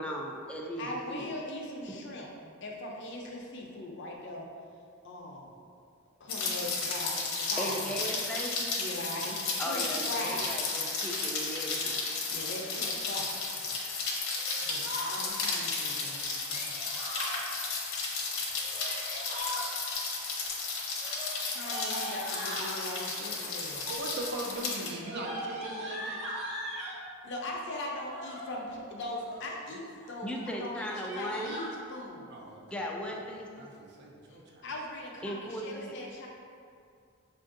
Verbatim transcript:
No, at least. I will eat some shrimp and from Instant Seafood right there. Um, coming up by. And yeah, thank you. Yeah, I can. Oh yeah, right. Like chicken and everything. Yeah, that's ten o'clock. What the fuck do you eat? Look, I said I don't eat from those. I eat those. You said kind of one. Got what? I was reading a comment. Sheriff said